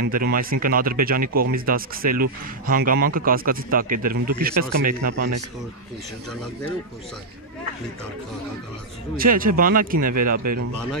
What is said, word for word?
Դրում, այսինքն Ադրբեջանի կողմից դա սկսելու հանգամանքը կասկածի տակ է դրվում։ Դուք ինչպես կմեկնաբանեք։ Շրջանակներում խոսակ մի տար քաղաքականացու։ Չէ, չէ, բանակին է վերաբերում։